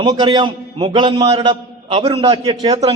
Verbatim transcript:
നമുക്കറിയാം മുഗളന്മാരുടെ അവരുണ്ടാക്കിയ ക്ഷേത്രങ്ങൾ